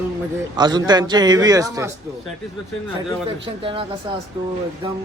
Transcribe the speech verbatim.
म्हणजे अजून त्यांचे हेवी असते. सॅटिस्फॅक्शन त्यांना कसा असतो एकदम